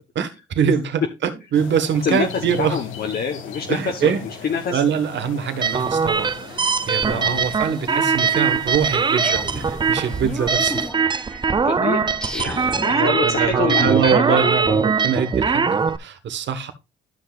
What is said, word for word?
بيبقى بيبقى بس سُمكها النَفَس كبير أوي. بتاعهم والّا إيه؟ ما فيش نَفَس والّا إيه؟ مش في لا، نَفَس؟ لا، لأ، أهم حاجة النَفَس آه. طبعًا. هي بقى هو فعلًا بتحس إن فيها روح البيتزا مش البيتزا بس. والله تزوّد صحتهم أوي. والله لأ، ربنا يدّي الحاج الصحة.